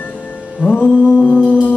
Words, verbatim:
Oh